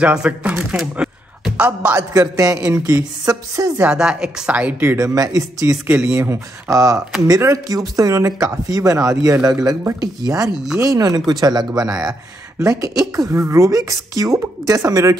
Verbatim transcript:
जा सकता हूँ। अब बात करते हैं इनकी सबसे ज़्यादा एक्साइटेड मैं इस चीज़ के लिए हूँ। मिरर क्यूब्स तो इन्होंने काफ़ी बना दिए अलग अलग, बट यार ये इन्होंने कुछ अलग बनाया। लाइक like एक रूबिक्स क्यूब जैसा मिरर